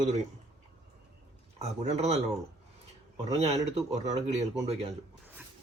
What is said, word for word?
തുടങ്ങി. ആ കൂടെ രണ്ടെണ്ണം നല്ലോണം. ഒരെണ്ണം ഞാനെടുത്തു, ഒരെണ്ണം കിളികൾക്ക് കൊണ്ടുവയ്ക്കാൻ.